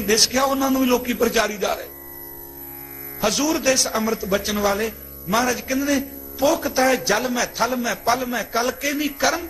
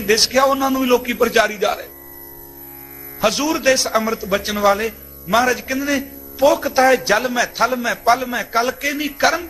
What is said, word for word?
ਦਿਸ ਗਿਆ ਉਹਨਾਂ ਨੂੰ ਵੀ ਲੋਕੀ ਪ੍ਰਚਾਰੀ ਜਾ ਰਹੇ। ਹਜ਼ੂਰ ਦੇਸ ਅੰਮ੍ਰਿਤ ਬਚਨ ਵਾਲੇ ਮਹਾਰਾਜ ਕਹਿੰਦੇ ਨੇ, ਪੁਖਤ ਹੈ ਜਲ ਮੈਂ ਥਲ ਮੈਂ ਪਲ ਮੈਂ ਕਲ ਕੇ ਨਹੀਂ ਕਰਮ